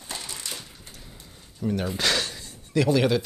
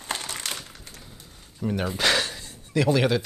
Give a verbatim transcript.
I mean, they're the only other